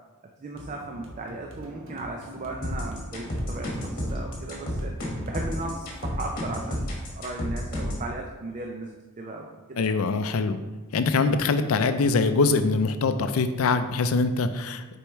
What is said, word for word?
ابتدي مثلا افهم من التعليقات، وممكن على اساسه بقى ان انا بقيت طبيعي الشخص ده او كده. بس بحب ان انا اصفح اكتر عشان اراء الناس او التعليقات الكوميديه اللي الناس بتكتبها او كده. أيوه آه، حلو. يعني أنت كمان بتخلّي التعليقات دي زي جزء من المحتوى الترفيهي بتاعك، بحيث إن أنت